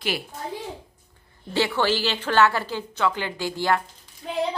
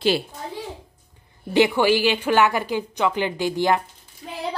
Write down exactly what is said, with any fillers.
के देखो ये एक ठुला करके चॉकलेट दे दिया।